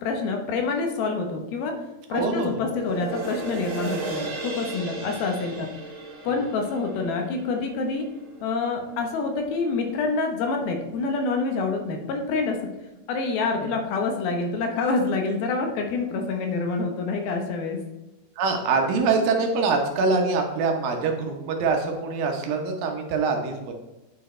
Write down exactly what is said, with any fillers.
प्रश्न प्रेमाने सॉल्व्ह होतो किंवा हो, प्रश्नच हो. उपस्थित होण्याचा प्रश्न निर्माण होतो. खूपच सुंदर असं असेल तर. पण कसं होतं ना, की कधी-कधी अ, असं होतं की मित्रांना जमत नाहीत, कुणाला नॉन आवडत नाहीत, पण फ्रेंड असतात. "अरे यार, तुला खावंच लागेल, तुला खावंच लागेल." जरा मग कठीण प्रसंग निर्माण होतो नाही का अशा वेळेस? हां, आधी व्हायचा नाही, पण आजकाल आणि आपल्या माझ्या ग्रुपमध्ये असं कोणी असलं, तर आम्ही त्याला आधीच बनवतो.